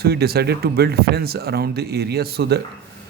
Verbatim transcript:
So he decided to build fence around the area so that